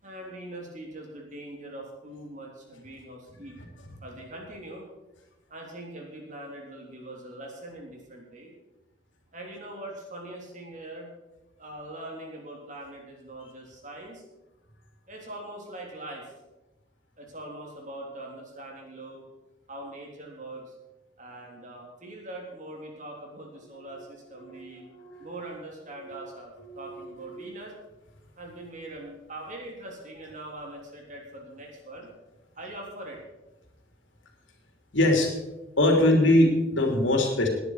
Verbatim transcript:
Scientists teach us the danger of too much greenhouse heat. As they continue, I think every planet will give us a lesson in different way. And you know what's funniest thing here? Uh, learning about planet is not just science. It's almost like life. It's almost about understanding low, how nature works, and uh, feel that more we talk about the solar system, we more understand ourselves. Talking about Venus has been very, uh, very interesting, and now I'm excited for the next one. Are you up for it? Yes, Earth will be the most best.